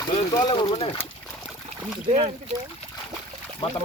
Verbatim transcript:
Mata